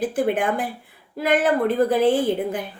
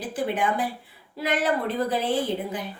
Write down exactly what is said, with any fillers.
எடுத்து விடாமல் நல்ல முடிவுகளையே எடுங்கள்.